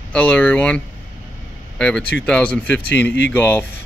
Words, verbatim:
Hello everyone, I have a two thousand fifteen e-Golf